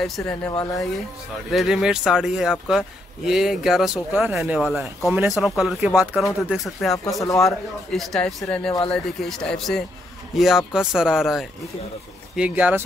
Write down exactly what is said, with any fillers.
Type से रहने वाला है। ये रेडीमेड साड़ी है आपका, ये ग्यारह सौ का रहने वाला है। कॉम्बिनेशन ऑफ कलर की बात करूँ तो देख सकते हैं आपका सलवार इस टाइप से रहने वाला है। देखिए इस टाइप से ये आपका सरारा है, ये ग्यारह सौ